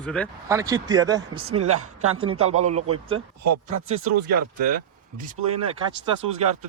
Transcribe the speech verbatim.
O'zida qani ketdi-ya-da. Bismillah. Continental ballonlar qo'yibdi. Xo'p, protsessor o'zgaribdi. Displeyni kachestasi o'zgaribdi